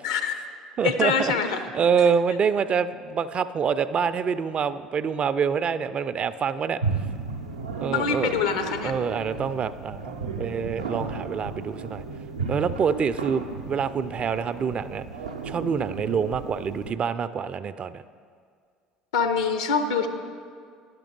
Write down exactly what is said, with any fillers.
Enter ใช่ไหมคะเออมันเด้งมาจะบังคับผมออกจากบ้านให้ไปดูมาไปดูมาเวลให้ได้เนี่ยมันเหมือนแอบฟังวะเนี่ยเออต้องรีบไปดูแล้วนะคะเนี่ยเอออาจจะต้องแบบไปลองหาเวลาไปดูสักหน่อยเออแล้วปกติคือเวลาคุณแพลวนะครับดูหนังนะชอบดูหนังในโรงมากกว่าหรือดูที่บ้านมากกว่าแล้วในตอนเนี้ยตอนนี้ชอบดู